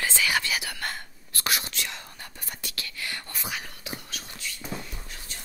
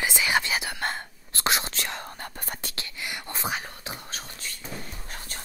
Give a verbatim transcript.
Le ça ira bien demain. Parce qu'aujourd'hui on est un peu fatigué. On fera l'autre aujourd'hui. Aujourd'hui on